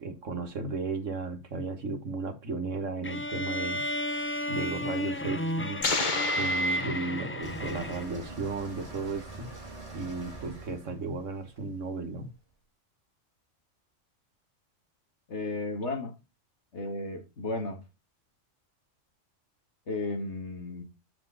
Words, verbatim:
eh, conocer de ella, que había sido como una pionera en el tema de, de los rayos X, eh, de, de la radiación, de todo esto, y pues que hasta llegó a ganarse un Nobel, ¿no? Eh, bueno, eh, bueno, em,